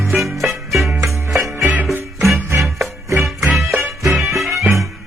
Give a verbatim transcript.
(no speech)